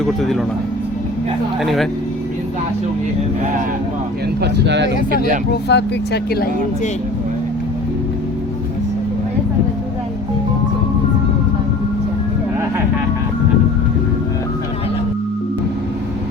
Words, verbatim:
করতে দিল না। Anyway. Profile picture ke lain je.